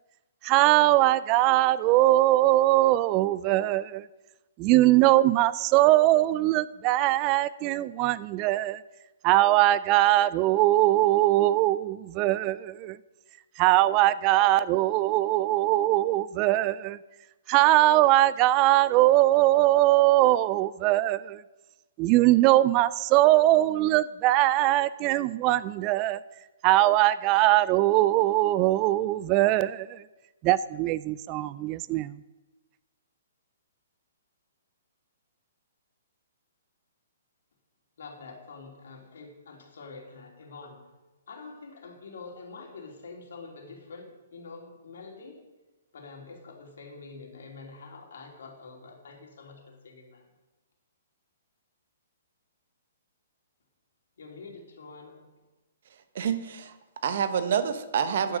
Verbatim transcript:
how I got over. You know my soul, look back and wonder how I got over, how I got over, how I got over. You know my soul, look back and wonder how I got over. That's an amazing song. Yes, ma'am. Love that song. Um, Ab- I'm sorry, uh, Yvonne. I don't think um, you know, it might be the same song with a different, you know, melody, but um, it's got the same meaning. Amen. How I got over. Thank you so much for singing that. You're muted, Tawana. I have another. I have